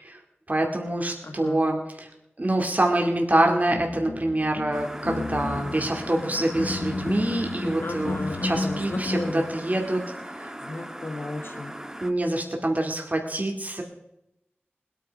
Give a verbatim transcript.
Поэтому что, Ага. ну, самое элементарное- это, например, э, когда весь автобус забился людьми, и вот, э, в час Мгм. пик все Знакомо. куда-то едут. Знакомо очень. Не за что там даже схватиться.